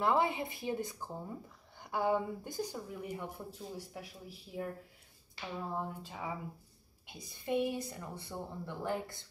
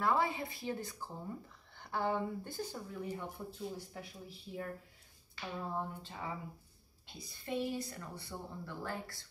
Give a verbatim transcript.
Now I have here this comb. Um, this is a really helpful tool, especially here around um, his face and also on the legs,